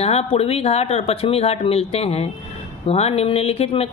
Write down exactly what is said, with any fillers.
जहाँ पूर्वी घाट और पश्चिमी घाट मिलते हैं वहाँ निम्नलिखित में